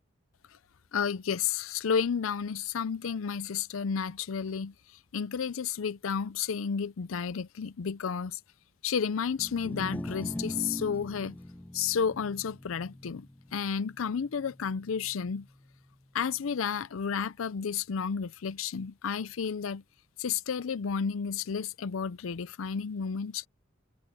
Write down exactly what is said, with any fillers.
Uh, yes, slowing down is something my sister naturally encourages without saying it directly because she reminds me that rest is so he- so also productive. And coming to the conclusion, as we ra- wrap up this long reflection, I feel that sisterly bonding is less about redefining moments